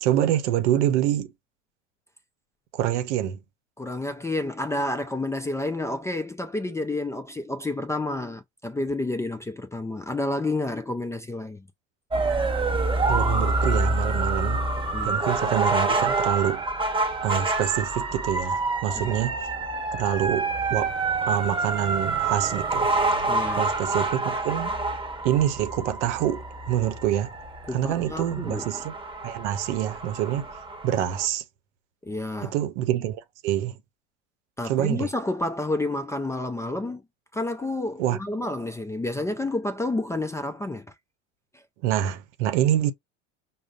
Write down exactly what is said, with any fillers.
Coba deh, coba dulu deh beli. Kurang yakin. Kurang yakin. Ada rekomendasi lain nggak? Oke, itu tapi dijadiin opsi opsi pertama. Tapi itu dijadiin opsi pertama. Ada lagi nggak rekomendasi lain? Kalau menurutku ya malam-malam, hmm. yang mungkin saya merasa terlalu uh, spesifik gitu ya. Maksudnya terlalu uh, makanan khas gitu. Hmm. Kalau spesifik mungkin ini sih kupat tahu menurutku ya. Kupat Karena kan tahu. Itu basisnya kayak nasi ya. Maksudnya beras. Iya. Itu bikin kenyang sih. Tapi cobain deh. Masa kupat tahu dimakan malam-malam? Kan aku Wah. malam-malam di sini. Biasanya kan kupat tahu bukannya sarapan ya? Nah, nah ini